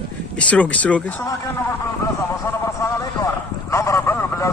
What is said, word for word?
Kisruk kisruk.